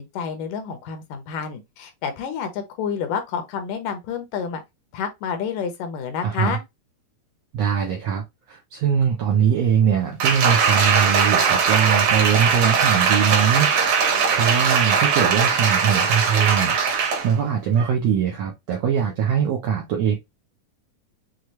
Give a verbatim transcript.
ใจในเรื่องของความสัมพันธ์แต่ถ้าอยากจะคุยหรือว่าขอคำแนะนำเพิ่มเติมอะทักมาได้เลยเสมอนะคะ อะฮะได้เลยครับซึ่งตอนนี้เองเนี่ยก็ยังมีความลังเลอยู่ครับว่าจะเว้นระยะห่างดีไหมเพราะว่าถ้าเกิดว่าห่างเหินกันไปเนี่ยมันก็อาจจะไม่ค่อยดีอะครับแต่ก็อยากจะให้โอกาสตัวเอง